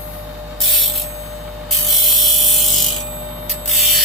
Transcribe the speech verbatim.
(no speech)